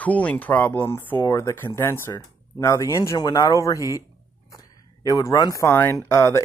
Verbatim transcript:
cooling problem for the condenser. Now the engine would not overheat. It would run fine. Uh, the